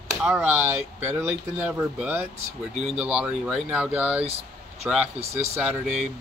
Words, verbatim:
Alright, better late than never, but we're doing the lottery right now, guys. Draft is this Saturday.